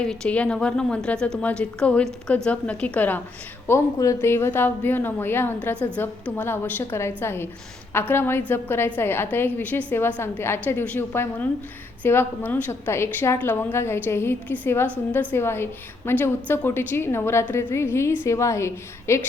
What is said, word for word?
विचे या नवर्ण मंत्राचा तुम्हाला जितकं होईल तितकं जप नक्की करा. ओम कुलदेवताभ्यो नमः या मंत्राचा जप तुम्हाला अवश्य करायचा आहे. अकरा माळी जप करायचा आहे. आता एक विशेष सेवा सांगते. आजच्या दिवशी उपाय म्हणून सेवा म्हणू शकता. एकशे आठ लवंगा घ्यायच्या. ही इतकी सेवा सुंदर सेवा आहे, म्हणजे उच्च कोटीची नवरात्रीतील ही सेवा आहे. एक